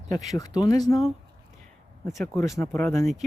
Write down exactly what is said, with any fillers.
Так що, хто не знав, оця корисна порада не тільки